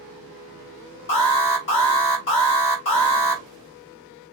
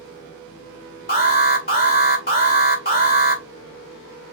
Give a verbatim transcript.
(no speech)